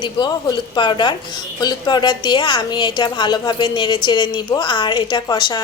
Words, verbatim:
দিব হলুদ পাউডার হলুদ পাউডার দিয়ে আমি এটা ভালোভাবে নেড়ে চেড়ে নিব আর এটা কষা